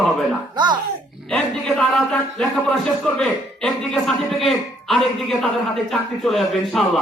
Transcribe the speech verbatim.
হবে না। একদিকে তারা লেখাপড়া শেষ করবে, একদিকে সার্টিফিকেট, আর একদিকে তাদের হাতে চাকরি চলে আসবে ইনশাআল্লাহ।